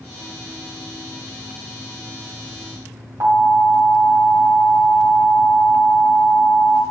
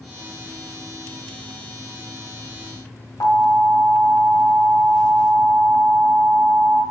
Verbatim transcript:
(no speech)